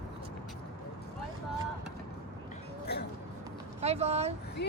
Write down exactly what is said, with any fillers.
Bye po. Bye, Val.